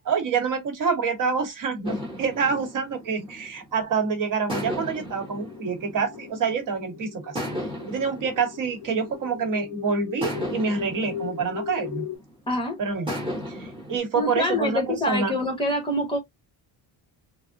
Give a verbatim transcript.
Oye, ya no me escuchaba porque ella estaba gozando, ella estaba gozando que hasta donde llegáramos, ya cuando yo estaba con un pie que casi, o sea, yo estaba en el piso casi, yo tenía un pie casi, que yo fue como que me volví y me arreglé como para no caerme, Ajá. pero no. Y fue por eso que Realmente una tú sabes que persona, uno queda como con